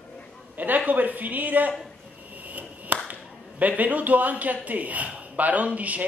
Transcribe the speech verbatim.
Ed ecco per finire, benvenuto anche a te, Baron di Cera.